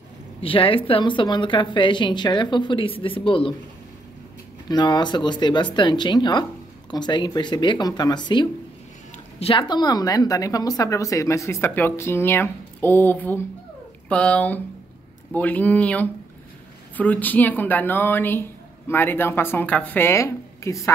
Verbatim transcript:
Já estamos tomando café, gente. Olha a fofurice desse bolo. Nossa, gostei bastante, hein? Ó, conseguem perceber como tá macio? Já tomamos, né? Não dá nem pra mostrar pra vocês, mas fiz tapioquinha, ovo, pão, bolinho, frutinha com Danone. Maridão passou um café, que sabe.